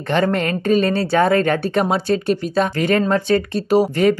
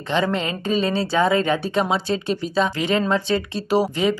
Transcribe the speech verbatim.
घर में एंट्री लेने जा रही राधिका मर्चेंट के पिता वीरेन मर्चेंट की तो वे